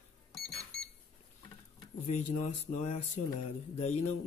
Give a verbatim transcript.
O verde não, não é acionado. Daí não